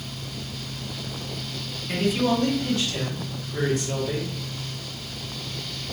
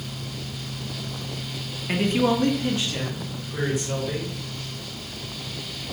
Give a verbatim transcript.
And if you only pinched him, queried Sylvie.